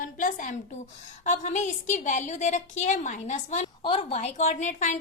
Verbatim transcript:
One plus M to. अब हमें इसकी वैल्यू दे रखी है माइनस वन और वाई कोऑर्डिनेट फाइंड